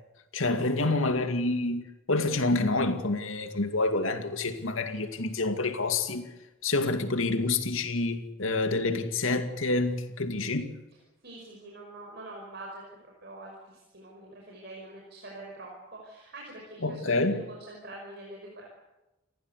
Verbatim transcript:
Cioè, prendiamo magari, poi li facciamo anche noi, come, come vuoi, volendo, così magari ottimizziamo un po' i costi. Possiamo fare tipo dei rustici, eh, delle pizzette, che dici? Sì, sì, sì, non ho, non ho un budget proprio altissimo, quindi preferirei non eccedere troppo, anche perché mi Ok. piace comunque concentrarmi nelle decorazioni.